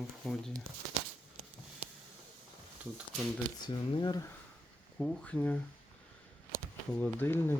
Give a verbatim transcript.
вході. Тут кондиціонер, кухня, холодильник,